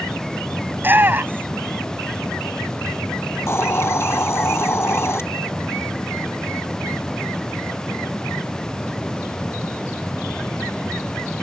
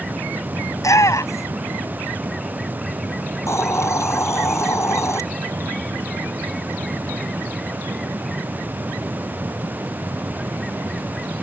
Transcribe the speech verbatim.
Ass!